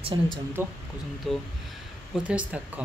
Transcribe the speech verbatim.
괜찮은 정도? 그 정도 호텔스닷컴